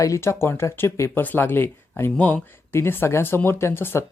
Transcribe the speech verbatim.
सायलीच्या कॉन्ट्रॅक्टचे papers लागले आणि मग तिने सगळ्यांसमोर त्यांचं सत्य